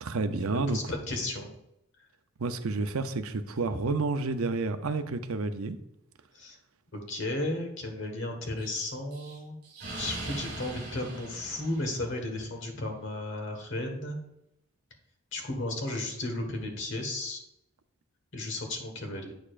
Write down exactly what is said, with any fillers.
Très Je me bien. pose Donc, pas de questions. moi, ce que je vais faire, c'est que je vais pouvoir remanger derrière avec le cavalier. Ok, cavalier intéressant. En fait, j'ai pas envie de perdre mon fou, mais ça va, il est défendu par ma reine. Du coup, pour l'instant, je vais juste développer mes pièces et je vais sortir mon cavalier.